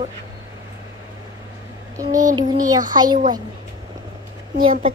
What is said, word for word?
Ini dunia haiwan yang